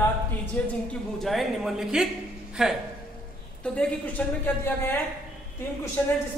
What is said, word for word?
याद कीजिए जिनकी भुजाएं निम्नलिखित है। तो देखिए क्वेश्चन में क्या दिया गया है, तीन क्वेश्चन है जिसमें